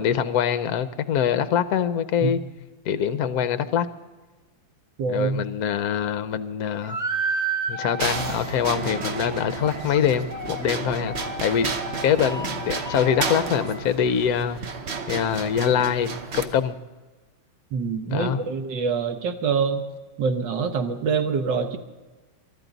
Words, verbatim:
đi tham quan ở các nơi ở Đắk Lắk á, mấy Ừ. cái địa điểm tham quan ở Đắk Lắk. Rồi Yeah. mình à, mình à, sao ta, ở theo ông thì mình nên ở Đắk Lắk mấy đêm? Một đêm thôi hả? Tại vì kế bên sau khi Đắk Lắk là mình sẽ đi à, à, Gia Lai, Kon Tum Ừ. Nếu đó. vậy thì ờ, chắc ờ, mình ở tầm một đêm là được rồi chứ.